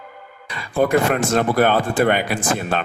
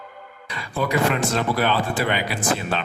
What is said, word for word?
okay friends, നമുക്ക് ആദ്യത്തെ vacancy എന്താണ്